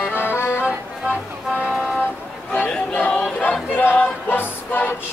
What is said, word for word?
Jednokrát poskočí.